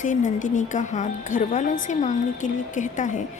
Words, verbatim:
से नंदिनी का हाथ घर वालों से मांगने के लिए कहता है